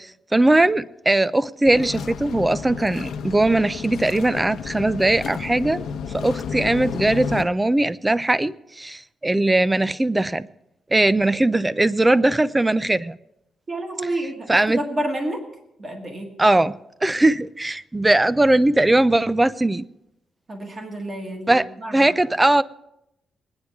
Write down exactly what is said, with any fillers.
فالمهم آآ أختي هي اللي شافته، هو أصلًا كان جوّه مناخيري تقريبًا قعد خمس دقايق أو حاجة، فأختي قامت جرِّت على مامي قالت لها: "الحقي المناخير دخل." آآ المناخير دخل، الزرار دخل في مناخيرها. يا لهوي! أختك فقامت أكبر منِّك بقد إيه؟ آه. بأكبر منّي تقريبًا بأربع سنين. طَب الحمد لله ف يعني فهي كانت آه.